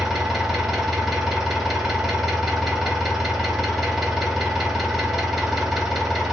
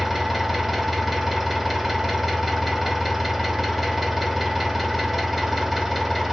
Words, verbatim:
(no speech)